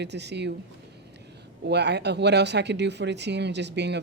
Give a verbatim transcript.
To see what I what else I could do for the team, and just being a